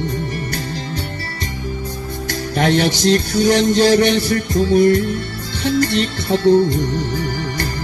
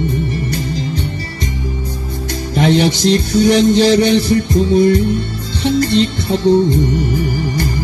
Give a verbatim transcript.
나 역시 그런저런 슬픔을 간직하고